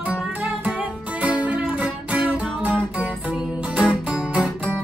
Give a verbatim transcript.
(no speech)